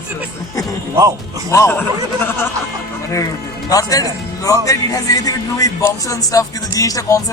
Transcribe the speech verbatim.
Wow, wow. Not that, not that it has anything to do with bombs and stuff, কিন্তু জিনিসটা concept